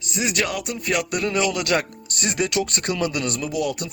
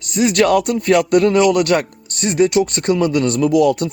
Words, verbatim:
Sizce altın fiyatları ne olacak? Siz de çok sıkılmadınız mı bu altın